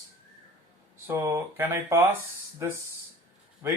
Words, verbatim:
So can I pass this